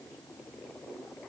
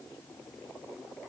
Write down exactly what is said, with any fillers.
(no speech)